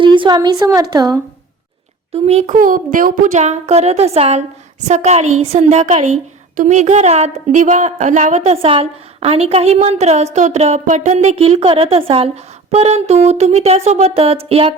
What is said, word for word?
श्री स्वामी समर्थ. तुम्ही खूप देवपूजा करत असाल. सकाळी संध्याकाळी तुम्ही घरात दिवा लावत असाल आणि काही मंत्र स्तोत्र पठण देखील करत असाल, परंतु तुम्ही त्यासोबतच या